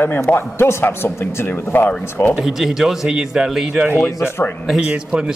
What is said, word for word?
Damian Black does have something to do with the firing squad. He, he does. He is their leader. Pulling he is, the strings. Uh, he is pulling the